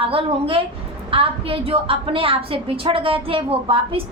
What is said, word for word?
पागल होंगे, आपके जो अपने आप से बिछड़ गए थे वो वापस